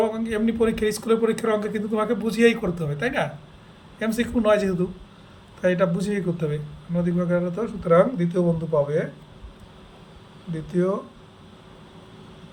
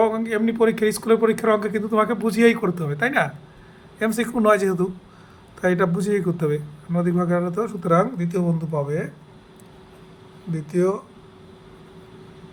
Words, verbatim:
এমনি পরীক্ষা স্কুলের পরীক্ষার অঙ্ক কিন্তু তোমাকে বুঝিয়েই করতে হবে, তাই না? এমসিকিউ নয় যেহেতু, তাই এটা বুঝিয়েই করতে হবে নদী ভাগার তো। সুতরাং দ্বিতীয় বন্ধু পাবে, দ্বিতীয়